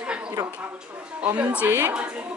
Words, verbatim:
이렇게 엄지